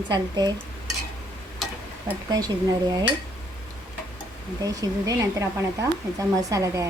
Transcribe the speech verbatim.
चालते, पटकन शिजणारी आहे. ते शिजू दे. नंतर आपण आता याचा मसाला तयार